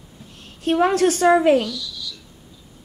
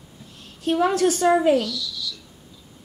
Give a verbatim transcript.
He went to serving.